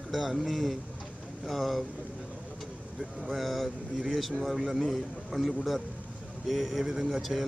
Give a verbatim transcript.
ఇక్కడ అన్ని ఇరిగేషన్ వారులన్నీ పనులు కూడా ఏ ఏ విధంగా చేయాలి